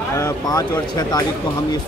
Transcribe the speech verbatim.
पाँच और छः तारीख को हम ये